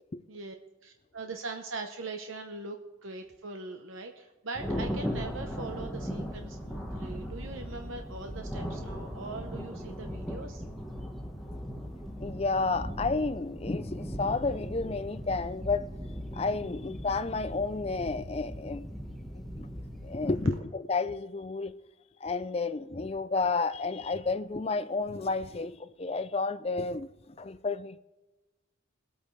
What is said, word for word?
Yes, uh, the sun saturation look grateful, right? But I can never follow the sequence smoothly. Do you remember all the steps now, or do you see the videos? Yeah, I s- saw the videos many times, but I plan my own uh, uh, exercises rule and um, yoga, and I can do my own myself. Okay, I don't um prefer